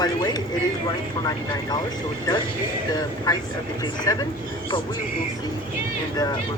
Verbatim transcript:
By the way, it is running for ninety-nine dollars, so it does beat the price of the J seven, but we will see in the